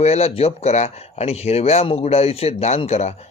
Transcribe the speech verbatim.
वेळेला जप करा आणि हिरव्या मूगडाळीचे दान करा.